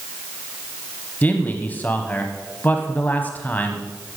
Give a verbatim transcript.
Dimly he saw her, but for the last time,